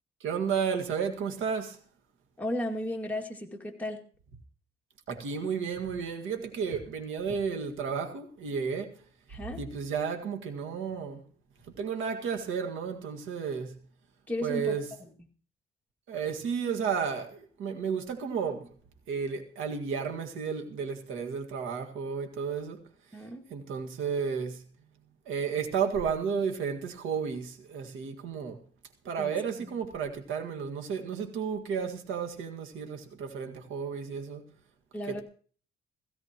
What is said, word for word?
¿Qué onda, Elizabeth? ¿Cómo estás? Hola, muy bien, gracias. ¿Y tú qué tal? Aquí muy bien, muy bien. Fíjate que venía del trabajo y llegué Ajá. y pues ya como que no, no tengo nada que hacer, ¿no? Entonces, ¿Quieres un pues podcast? eh, sí, o sea, me, me gusta como el aliviarme así del, del estrés del trabajo y todo eso. Ajá. Entonces, eh, he estado probando diferentes hobbies, así como para ¿En ver, así serio? como para quitármelos. No sé, no sé tú qué has estado haciendo así res- referente a hobbies y eso. La verdad, ¿Qué?